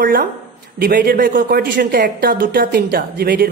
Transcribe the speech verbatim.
করলাম divided by কয়টি সংখ্যা একটা দুটা তিনটা ডিভাইডেড